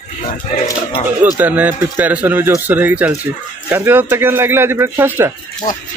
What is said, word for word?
ताने प्रिपरेशन भी जोरसोर है चलती। कार्तिक दत्त क्या लगे आज ब्रेकफास्ट